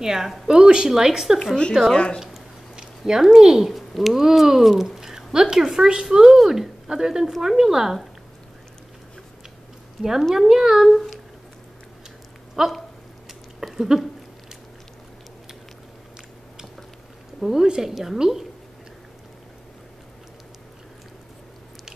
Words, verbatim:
Yeah. Ooh, she likes the food oh, though. Yeah. Yummy. Ooh. Look, your first food other than formula. Yum, yum, yum. Oh. Ooh, is that yummy?